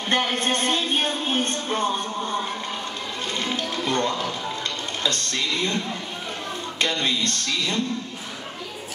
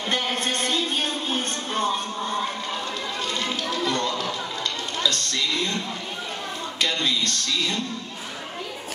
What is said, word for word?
There is a savior who is born. What? A savior? Can we see him?